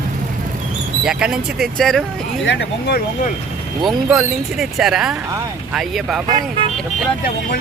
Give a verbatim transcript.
ఎక్కడి నుంచి తెచ్చారు? ఒంగోలు ఒంగోలు ఒంగోలు నుంచి తెచ్చారా? అయ్యే బాబాయ్.